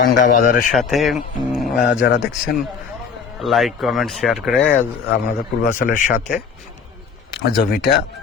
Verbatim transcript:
টাঙ্গা বাজারের সাথে যারা দেখছেন লাইক কমেন্ট শেয়ার করে আমাদের পূর্বাচলের সাথে জমিটা